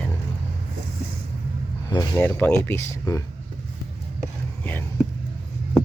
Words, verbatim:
Yan. Hmm, meron pang ipis. Hmm. Yan.